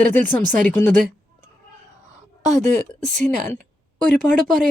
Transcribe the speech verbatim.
തരത്തിൽ സംസാരിക്കുന്നത്? അത് സിനാൻ, ഒരുപാട് പറയാം.